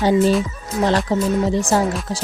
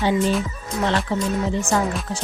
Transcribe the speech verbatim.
आणि मला कमेंटमध्ये सांगा कशा